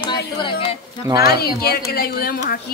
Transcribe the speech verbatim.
Madura, que no. Nadie quiere que le ayudemos aquí.